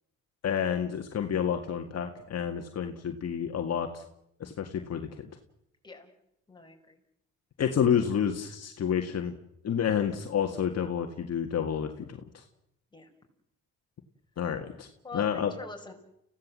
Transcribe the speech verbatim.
and it's going to be a lot to unpack, and it's going to be a lot, especially for the kid. Yeah, no, I agree. It's a lose-lose situation, and also devil if you do, devil if you don't. Yeah. All right. Well, uh, thanks for listening.